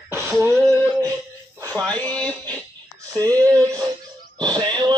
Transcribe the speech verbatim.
four, five, six, seven.